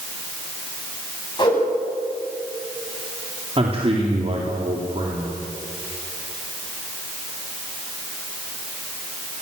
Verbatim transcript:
I'm treating you like an old friend.